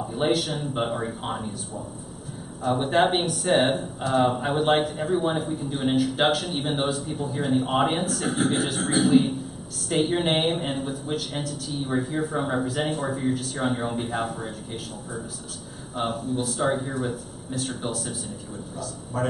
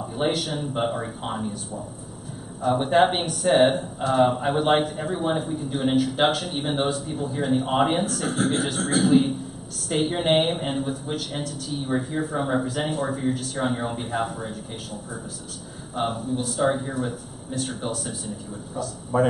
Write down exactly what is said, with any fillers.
population, but our economy as well. Uh, with that being said, uh, I would like to, everyone, if we can do an introduction, even those people here in the audience, if you could just briefly state your name and with which entity you are here from representing, or if you're just here on your own behalf for educational purposes. Uh, we will start here with Mister Bill Simpson, if you would, please. My name